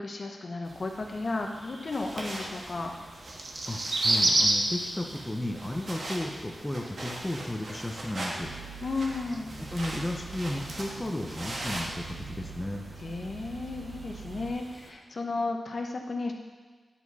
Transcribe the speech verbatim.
しやすくなる声かけや工夫っていうのはあるんでしょうか？あ、はい、あのできたことにありがとうと声をかけると協力しやすくなります。うん。またね、イラストや目標カードを貼るっていうのも効果的ですね。へえ、いいですね。その対策に